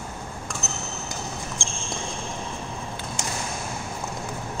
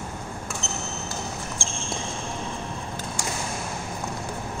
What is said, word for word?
(no speech)